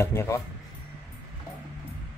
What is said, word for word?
nha các bác.